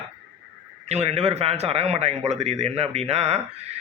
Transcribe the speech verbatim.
இவங்க ரெண்டு பேரும் ஃபேன்ஸும் அடங்க மாட்டாங்க போல தெரியுது. என்ன அப்படின்னா